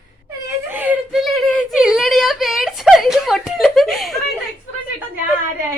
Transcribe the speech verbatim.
ചില്ലടി ഞാൻ പേടിച്ചു.